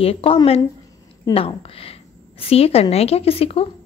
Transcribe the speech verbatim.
ये common. Now see ए करना है क्या किसी को?